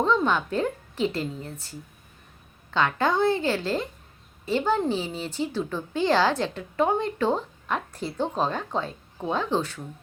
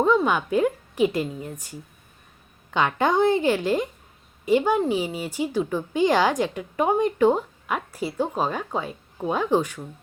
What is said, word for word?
মাপের কেটে নিয়েছি। কাটা হয়ে গেলে এবার নিয়ে নিয়েছি দুটো পেঁয়াজ, একটা টমেটো আর থেতো করা কয়েক কোয়া রসুন।